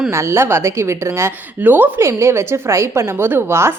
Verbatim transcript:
நல்லா வதக்கி விட்டுருங்க. லோ ஃப்ளேம்லேயே வச்சு ஃப்ரை பண்ணும்போது வாசனை